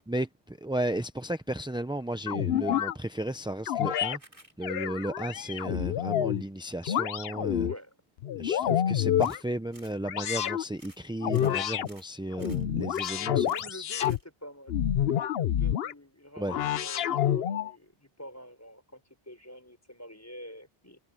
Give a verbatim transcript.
Mais ouais, et c'est pour ça que personnellement, moi j'ai le mon préféré, ça reste le un. Le, le, le un, c'est euh, vraiment l'initiation. euh, je trouve que c'est parfait, même euh, la manière dont c'est écrit, la manière dont c'est euh, les événements se passent. Le deux était pas mal. Le deux, il Ouais. raconte euh, du parrain, genre, quand il était jeune, il s'est marié, et puis